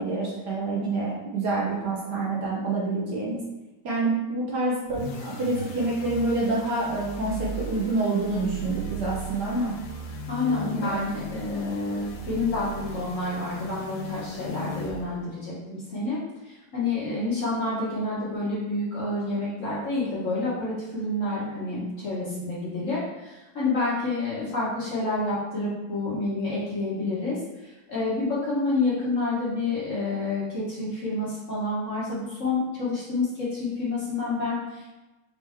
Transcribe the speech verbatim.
Eee, yine güzel bir pastaneden alabileceğiniz. Yani bu tarz balık, aperitif yemeklerin böyle daha, eee, konsepte uygun olduğunu düşündük biz aslında ama. Aynen, yani, eee, benim de aklımda onlar vardı. Ben de o tarz şeylerle yönlendirecektim seni. Hani, eee, nişanlarda genelde böyle büyük, ağır yemekler değil de böyle aperatif ürünler, hani, çevresinde gidilir. Hani, belki farklı şeyler yaptırıp bu menüye ekleyebiliriz. Eee, bir bakalım, hani, yakınlarda bir, eee, catering firması falan varsa bu son çalıştığımız catering firmasından ben